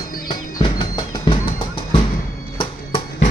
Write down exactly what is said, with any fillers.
(no speech)